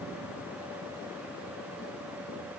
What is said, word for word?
(no speech)